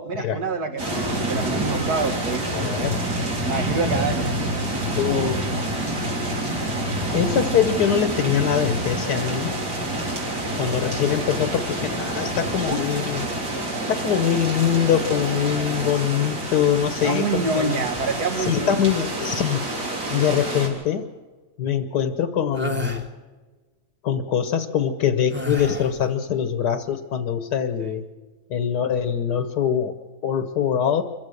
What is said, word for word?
Mira, Mira, una de las que nos han tocado, ayúdame a ver. Esa serie yo no le tenía nada de especial, ¿no? Cuando recién empezó, porque dije, ah, está como muy, está como muy lindo, como muy bonito, no sé. Está muy ñoña, parecía muy... Sí, está muy... Sí. Y de repente me encuentro con, con cosas como que Deku destrozándose los brazos cuando usa el, el, el All for, All for All.